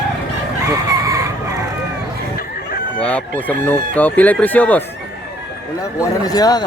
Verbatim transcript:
Wapo sa Manukaw. Pilay presyo, boss? Wala, wala na siya.